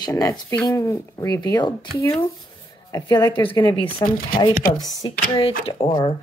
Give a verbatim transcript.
that's being revealed to you. I feel like there's going to be some type of secret or